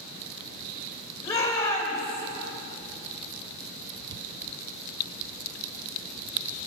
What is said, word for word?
(no speech)